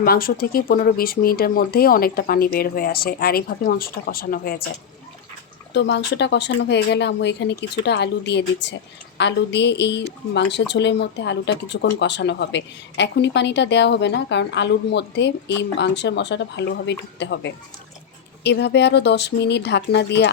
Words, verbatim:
মাংস থেকে পনেরো বিশ মিনিটের মধ্যেই অনেকটা পানি বের হয়ে আসে আর এইভাবে মাংসটা কষানো হয়ে যায়। তো মাংসটা কষানো হয়ে গেলে আম্মু এখানে কিছুটা আলু দিয়ে দিচ্ছে। আলু দিয়ে এই মাংসের ঝোলের মধ্যে আলুটা কিছুক্ষণ কষানো হবে। এখনই পানিটা দেওয়া হবে না, কারণ আলুর মধ্যে এই মাংসের মশলাটা ভালোভাবে ঢুকতে হবে। এভাবে আরও দশ মিনিট ঢাকনা দিয়ে